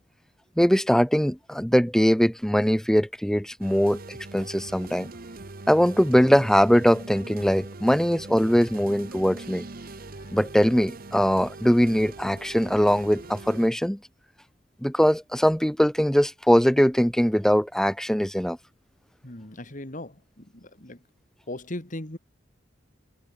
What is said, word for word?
Maybe starting the day with money fear creates more expenses sometimes. I want to build a habit of thinking like money is always moving towards me. But tell me, uh, do we need action along with affirmations? Because some people think just positive thinking without action is enough. Hmm, actually, no. Like positive thinking